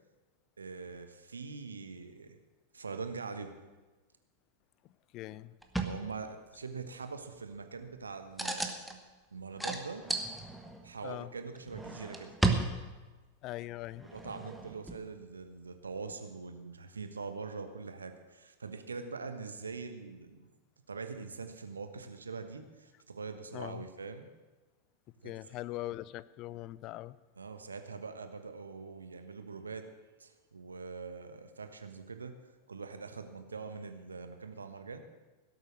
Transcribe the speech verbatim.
آه في فيضان جه عليهم. اوكي. هما شبه اتحبسوا في المكان بتاع المهرجان ده، حاولوا كانوا يشتغلوا. ايوه ايوه. قطعوا كل وسائل التواصل ومش عارفين يطلعوا بره وكل حاجه، فبيحكي لك بقى ان ازاي طبيعه الانسان في المواقف اللي شبه دي بتتغير بسرعه اه قوي، فاهم؟ اوكي، حلو اوي، ده شكله ممتع اوي. اه وساعتها بقى بدأوا يعملوا جروبات وفاكشنز وكده، كل واحد اخد منطقه من المكان بتاع المهرجان